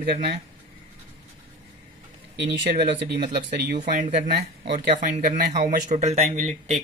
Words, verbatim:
करना है, initial velocity मतलब सर यू फाइंड करना है, और क्या फाइंड करना है, how much total time will it take